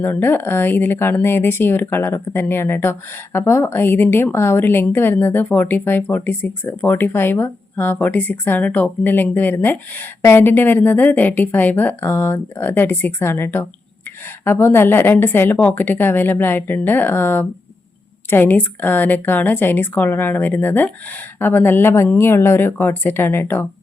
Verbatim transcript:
ുണ്ട് ഇതിൽ കാണുന്ന ഏകദേശം ഈ ഒരു കളറൊക്കെ തന്നെയാണ് കേട്ടോ. അപ്പോൾ ഇതിൻ്റെയും ഒരു ലെങ്ത് വരുന്നത് forty five forty six forty five forty six ആണ് ടോപ്പിൻ്റെ ലെങ്ത് വരുന്നത്. പാൻറ്റിൻ്റെ വരുന്നത് തേർട്ടി ഫൈവ് തേർട്ടി സിക്സ് ആണ് കേട്ടോ. അപ്പോൾ നല്ല രണ്ട് സൈഡിൽ പോക്കറ്റൊക്കെ അവൈലബിൾ ആയിട്ടുണ്ട്. ചൈനീസ് നെക്കാണ്, ചൈനീസ് കോളറാണ് വരുന്നത്. അപ്പോൾ നല്ല ഭംഗിയുള്ള ഒരു കോട്ട് സെറ്റാണ് കേട്ടോ.